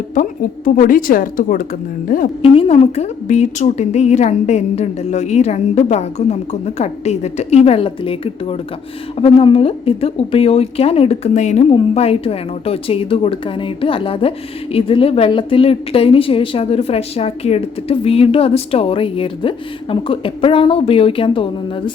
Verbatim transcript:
അല്പം ഉപ്പുപൊടി ചേർത്ത് കൊടുക്കുന്നുണ്ട്. ഇനി നമുക്ക് ബീറ്റ്റൂട്ടിൻ്റെ ഈ രണ്ട് എൻഡ് ഉണ്ടല്ലോ, ഈ രണ്ട് ഭാഗവും നമുക്കൊന്ന് കട്ട് ചെയ്തിട്ട് ഈ വെള്ളത്തിലേക്ക് ഇട്ട് കൊടുക്കാം. അപ്പം നമ്മൾ ഇത് ഉപയോഗിക്കാൻ എടുക്കുന്നതിന് മുമ്പായിട്ട് വേണം കേട്ടോ ചെയ്ത് കൊടുക്കാനായിട്ട്. അല്ലാതെ ഇതിൽ വെള്ളത്തിൽ ഇട്ടതിന് ശേഷം അതൊരു ഫ്രഷ് ആക്കി എടുത്തിട്ട് വീണ്ടും അത് സ്റ്റോർ ചെയ്യരുത്. നമുക്ക് എപ്പോഴാണോ ഉപയോഗിക്കാൻ തോന്നുന്നത്